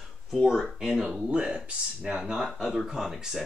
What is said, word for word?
For an ellipse, now not other conic sections,